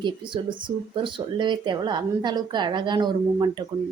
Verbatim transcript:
Episode super, சொல்லவே தேவையில்ல. அந்த அளவுக்கு அழகான ஒரு மூமெண்ட்டை கொண்டு